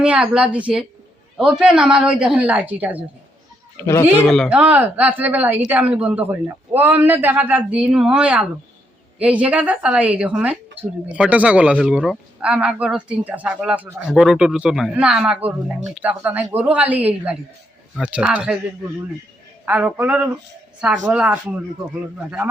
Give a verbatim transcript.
আমি আগলা দিছে ওপেন আমার ওই দেখেন লাইটিটা জ্বলে রাত্রেবেলা এটা আমি বন্ধ করি না ও এমনি দেখা যার দিন মই আলো এই জায়গাতে তারা এইরকমের ছুরি কয়টা ছাগল আছে গরু আমার গরু তিনটা ছাগল আছে গরু টরু তো নাই না আমার গরু নাই মিথ্যা কথা নাই গরু খালি এই বাড়ি আচ্ছা আর সেই গরু নেই আর সকলের ছাগল আট মুরগি সকলের বাড়ি